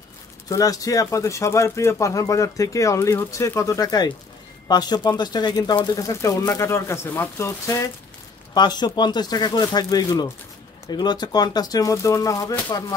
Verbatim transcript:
চলে আসছে আপনাদের সবার প্রিয় পাঠান বাজার থেকে অনলি হচ্ছে কত টাকায় পাঁচশো পঞ্চাশ টাকায় কিন্তু আমাদের কাছে একটা ওড়না কাটওয়ার্ক আছে মাত্র হচ্ছে পাঁচশো পঞ্চাশ টাকা করে থাকবে এগুলো এগুলো হচ্ছে কন্ট্রাস্টের মধ্যে ওড়না হবে